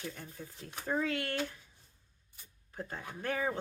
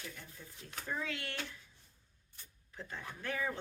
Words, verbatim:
to N fifty-three. Put that in there. We'll